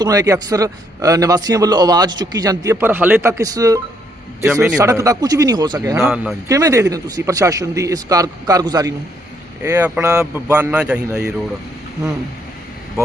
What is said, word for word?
ਤੋਂ ਲੈ ਕੇ ਅਕਸਰ ਨਿਵਾਸੀਆਂ ਵੱਲੋਂ ਆਵਾਜ਼ ਚੁੱਕੀ ਜਾਂਦੀ ਹੈ, ਪਰ ਹਾਲੇ ਤੱਕ ਇਸ ਇਸ ਸੜਕ ਦਾ ਕੁਝ ਵੀ ਨਹੀਂ ਹੋ ਸਕਿਆ ਹੈ। ਕਿਵੇਂ ਦੇਖਦੇ ਹੋ ਤੁਸੀਂ ਪ੍ਰਸ਼ਾਸਨ ਦੀ ਇਸ ਕਾਰ ਕਾਰਗੁਜ਼ਾਰੀ ਨੂੰ? ਇਹ ਆਪਣਾ ਬਣਨਾ ਚਾਹੀਦਾ ਜੀ ਰੋਡ। ਹੂੰ